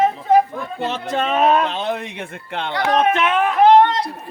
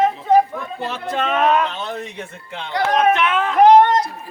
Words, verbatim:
পচা হয়ে গেছে কাল পচা